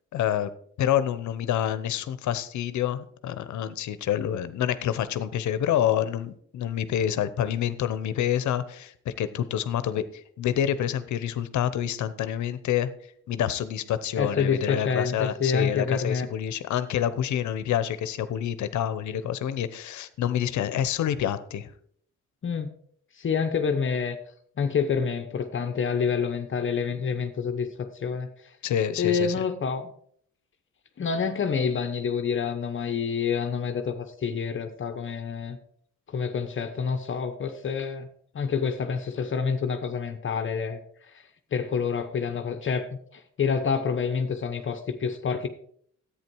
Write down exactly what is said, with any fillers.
Ehm, però non non mi dà nessun fastidio, a anzi, cioè lo ehm, non è che lo faccio con piacere, però non non mi pesa, il pavimento non mi pesa, perché tutto sommato ve vedere per esempio il risultato istantaneamente mi dà È soddisfazione, vedere la soddisfacente, casa sì, sì, anche la per casa che si me. pulisce. Anche la cucina mi piace che sia pulita, i tavoli, le cose, quindi non mi dispiace, è solo i piatti. Mm, sì, anche per me, anche per me è importante a livello mentale l'ele- l'elemento soddisfazione. Sì, sì, sì, E non sì. lo so, no, neanche a me i bagni, devo dire, hanno mai, hanno mai dato fastidio in realtà come, come concetto. Non so, forse anche questa penso sia solamente una cosa mentale per coloro a cui danno... fa- Cioè, in realtà probabilmente sono i posti più sporchi